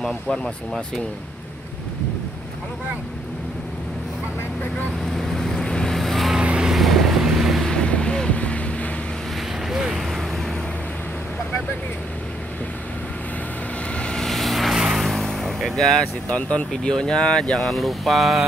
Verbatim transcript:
kemampuan masing-masing. Halo Bang, tempat naik background. Tempat naik back nih. Oke guys, ditonton videonya, jangan lupa